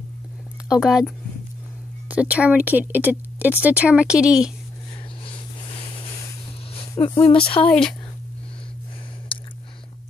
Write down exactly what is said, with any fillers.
Oh God. It's a Termite. It's a, it's the Termite. We, we must hide.